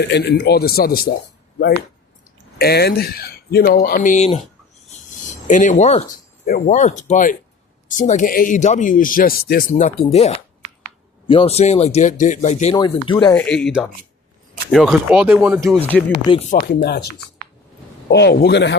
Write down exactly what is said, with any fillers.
and, and all this other stuff, right? And, you know, I mean, and it worked. It worked, but it seems like in A E W, it's just, there's nothing there. You know what I'm saying? Like, they, they, like, they don't even do that in A E W. You know, because all they want to do is give you big fucking matches. Oh, we're going to have